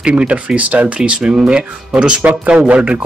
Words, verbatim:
fifty metre free style three swimming में और उस वक्त का वर्ल्ड